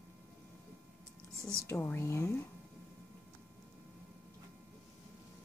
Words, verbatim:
This is Dorian.